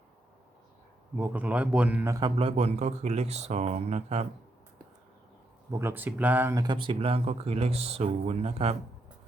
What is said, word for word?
บวกหลักร้อยบนนะครับร้อยบนก็คือเลขสองนะครับบวกหลักสิบล่างนะครับสิบล่างก็คือเลขศูนย์นะครับ